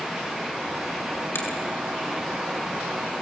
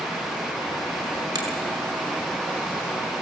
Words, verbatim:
(no speech)